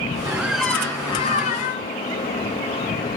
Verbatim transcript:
(no speech)